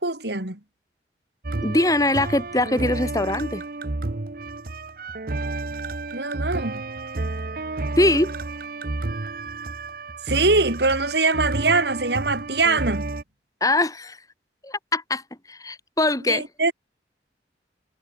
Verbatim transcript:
Who's Diana? Diana es la que, la que tiene el restaurante. No, no. Sí. Sí, pero no se llama Diana, se llama Tiana. Ah. ¿Por qué?